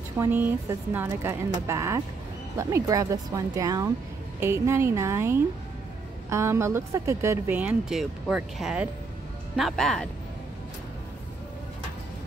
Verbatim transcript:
twenty says Nautica in the back. Let me grab this one down. eight ninety-nine. Um, it looks like a good Van dupe or a Ked. Not bad.